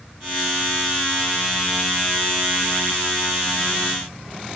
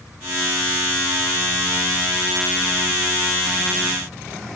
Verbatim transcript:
(no speech)